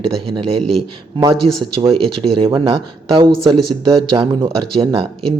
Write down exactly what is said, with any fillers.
ನೀಡಿದ ಹಿನ್ನೆಲೆಯಲ್ಲಿ ಮಾಜಿ ಸಚಿವ ಎಚ್ ಡಿ ರೇವಣ್ಣ ತಾವು ಸಲ್ಲಿಸಿದ್ದ ಜಾಮೀನು ಅರ್ಜಿಯನ್ನು